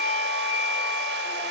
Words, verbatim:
(no speech)